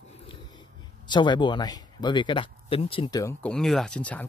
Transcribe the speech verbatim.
Sau vài bùa này, bởi vì cái đặc tính sinh trưởng cũng như là sinh sản